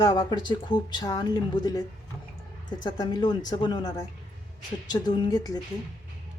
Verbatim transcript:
गावाकडचे खूप छान लिंबू दिलेत, त्याचं आता मी लोणचं बनवणार आहे. स्वच्छ धुवून घेतले ते.